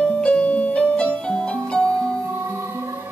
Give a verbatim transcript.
(no speech)